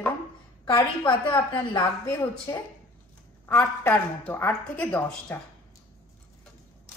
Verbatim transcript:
এবং কারি পাতা আপনার লাগবে হচ্ছে আটটার মতো, আট থেকে দশটা।